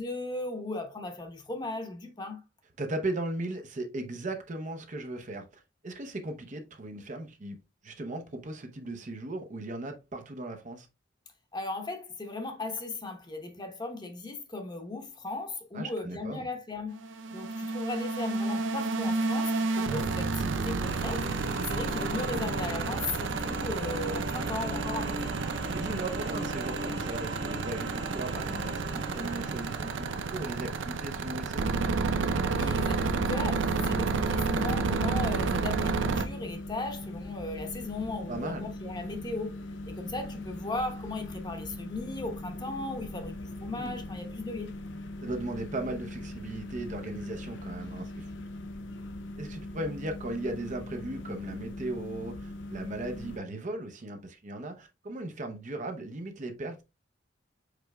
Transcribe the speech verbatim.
œufs ou apprendre à faire du fromage ou du pain. T'as tapé dans le mille, c'est exactement ce que je veux faire. Est-ce que c'est compliqué de trouver une ferme qui, justement, propose ce type de séjour où il y en a partout dans la France? Alors en fait, c'est vraiment assez simple. Il y a des plateformes qui existent comme, heu, Woof France Ah, ou, je heu, connais Bienvenue à pas. la ferme. Donc tu trouveras des fermes vraiment partout en France qui proposent des activités concrètes et c'est vrai qu'il vaut mieux réserver à l'avance, surtout, heu, au printemps ou encore en été. Et dis-moi, pourquoi c'est important de savoir si les agriculteurs, par exemple, ils choisissent plutôt court les activités selon les saisons? Oui, les agriculteurs apprécient d'expliquer souvent comment, heu, ils adaptent leur culture et les tâches selon, heu, la saison Pas ou encore mal. selon la météo. Et comme ça, tu peux voir comment ils préparent les semis au printemps, ou ils fabriquent du fromage quand il y a plus de lait. Ça doit demander pas mal de flexibilité et d'organisation quand même, hein, c'est fou. Est-ce que tu pourrais me dire quand il y a des imprévus comme la météo, la maladie, bah, les vols aussi, hein, parce qu'il y en a, comment une ferme durable limite les pertes?